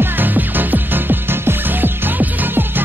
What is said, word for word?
(no speech)